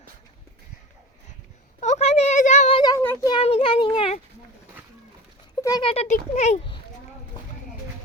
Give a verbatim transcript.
ওখানে যাওয়া যাক নাকি আমি জানি না, জায়গাটা ঠিক নেই।